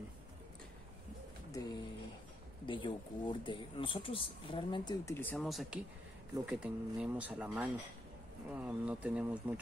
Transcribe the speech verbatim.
de, de yogur, de nosotros realmente utilizamos aquí lo que tenemos a la mano. No, no tenemos mucho